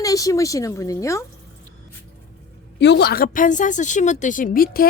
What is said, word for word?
에 심으시는 분은요, 요거 아까 판사서 심었듯이 밑에